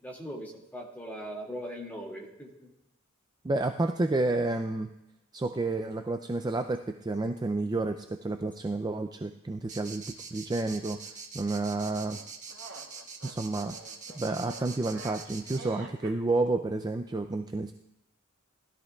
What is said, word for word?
Da solo mi sono fatto la, la prova del nove. Beh, a parte che mh, so che la colazione salata effettivamente è migliore rispetto alla colazione dolce perché non ti si alza il picco glicemico, non ha- insomma, beh, ha tanti vantaggi. In più so anche che l'uovo, per esempio, contiene